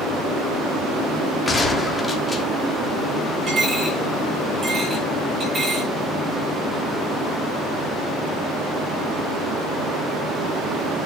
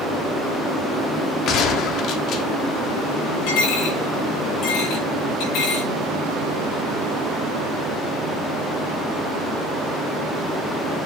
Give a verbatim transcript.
(no speech)